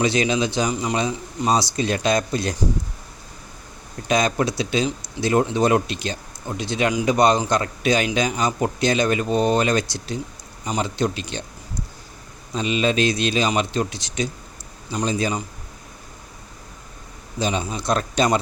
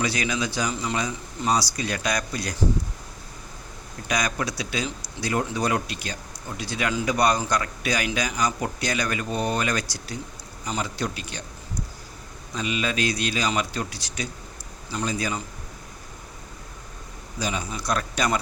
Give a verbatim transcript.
നമ്മൾ ചെയ്യേണ്ടതെന്ന് വെച്ചാൽ നമ്മളെ മാസ്ക് ഇല്ലേ, ടാപ്പ് ഇല്ലേ, ഈ ടാപ്പ് എടുത്തിട്ട് ഇതിലോ ഇതുപോലെ ഒട്ടിക്കുക. ഒട്ടിച്ചിട്ട് രണ്ട് ഭാഗം കറക്റ്റ് അതിൻ്റെ ആ പൊട്ടിയ ലെവൽ പോലെ വെച്ചിട്ട് അമർത്തി ഒട്ടിക്കുക. നല്ല രീതിയിൽ അമർത്തി ഒട്ടിച്ചിട്ട് നമ്മൾ എന്ത് ചെയ്യണം, ഇതാണ് കറക്റ്റ് അമർത്തി